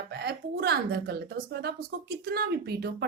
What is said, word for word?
पूरा अंदर कर लेता है। उसके बाद आप उसको कितना भी पीटो,